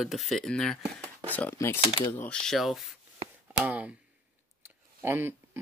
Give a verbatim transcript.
to fit in there, so it makes a good little shelf. Um, on